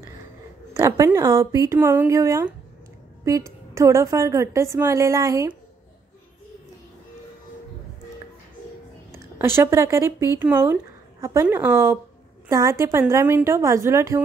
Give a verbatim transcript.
तर आपण पीठ मळून घेऊया। पीठ थोडंफार घट्टच मळलेलं आहे। अशा प्रकारे पीठ मळून आपण दहा ते पंधरा मिनिटं बाजूला ठेवून